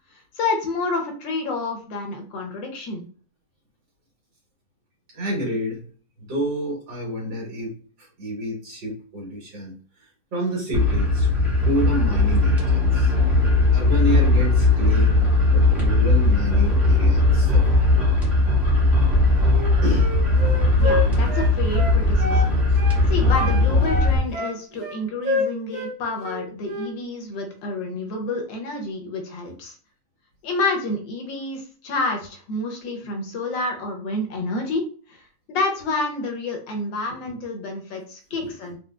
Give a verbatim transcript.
So it's more of a trade off than a contradiction. Agreed. Though I wonder if E Vs shift pollution from the cities to the mining regions. Urban air gets clean, but rural mining areas suffer. Yeah, that's a fair criticism. See, but the global trend is to increasingly power the E Vs with a renewable energy, which helps. Imagine E Vs charged mostly from solar or wind energy. That's when the real environmental benefits kicks in.